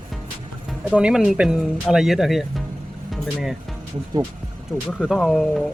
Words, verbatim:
ไอ้ตรงนี้มันเป็นอะไรยึดอะพี่มันเป็นยังไงจุกจุกก็คือต้องเอา